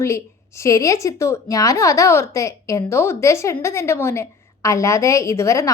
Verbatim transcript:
ഉള്ളി. ശരിയാ ചിത്തു, ഞാനും അതാ ഓർത്തെ. എന്തോ ഉദ്ദേശം ഉണ്ട് നിന്റെ മോന്. അല്ലാതെ ഇതുവരെ